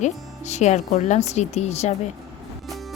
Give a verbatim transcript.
Share করলাম স্মৃতি হিসাবে।